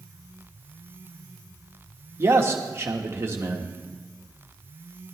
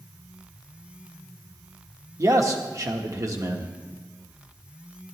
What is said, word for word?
"Yes," shouted his men.